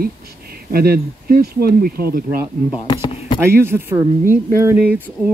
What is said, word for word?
And then this one we call the gratin box. I use it for meat marinades or